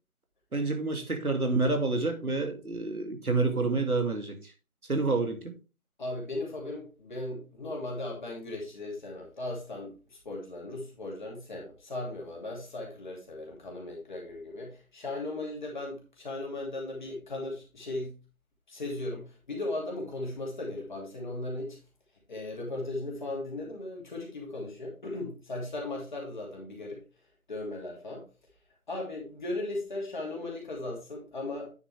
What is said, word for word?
Bence bu maçı tekrardan Merab alacak ve, eee, kemeri korumaya devam edecek. Senin favorin kim? Abi benim favorim ben normalde abi ben güreşçileri sevmem. Dağıstan sporcularını, Rus sporcularını sevmem. Sarmıyor bana. Ben striker'ları severim. Conor McGregor gibi. Sean O'Malley'de ben Sean O'Malley'den de bir Conor şey seziyorum. Bir de o adamın konuşması da garip abi. Senin onların hiç e, röportajını falan dinledin mi? Çocuk gibi konuşuyor. Saçlar maçlar da zaten bir garip. Dövmeler falan. Abi gönül ister Sean O'Malley kazansın ama